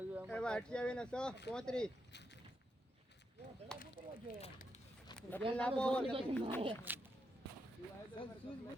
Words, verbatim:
એવા અઠ્યાવીસ ને સો ચોત્રીસ